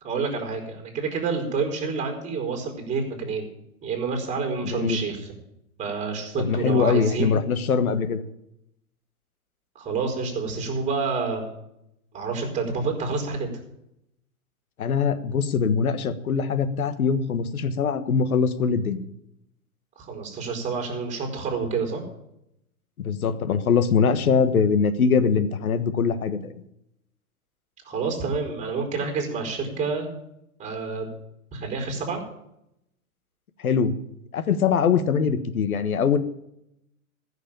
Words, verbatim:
هاقول لك على حاجة، أنا كده، كده الطيار المشاريع اللي عندي هو أصلًا بيدّيني في مكانين، يا إمّا مرسى علم، يا إمّا شرم جميل. الشيخ، فشوفوا طب ما أنتم لو حلو قوي، احنا ما عايزين. رحناش شرم قبل كده. خلاص قشطة، بس شوفوا بقى. ما أعرفش أنت طب أنت خلصت امتحانات إمتى؟ انا بص، بالمناقشه بكل حاجه بتاعتي يوم خمستاشر سبعة اكون مخلص كل الدنيا. خمستاشر سبعة عشان مشروع التخرُّج وكده صح؟ بالظبط، ابقى مخلص مناقشه ب- بالنتيجه بالامتحانات بكل حاجه تقريبا. خلاص تمام، أنا ممكن أحجز مع الشركة. آآ خلّيها آخر سبعة. حلو. اخر سبعه اول ثمانيه بالكتير، يعني اول